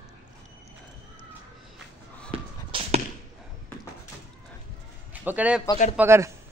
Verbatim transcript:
पकड़े पकड़ पकड़